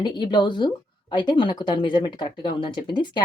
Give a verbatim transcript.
అండి ఈ బ్లౌజు అయితే మనకు తన మెజర్మెంట్ కరెక్ట్‌గా ఉందని చెప్పింది. స్కా